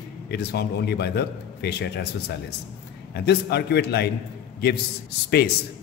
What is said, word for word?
It is formed only by the fascia transversalis. And this arcuate line gives space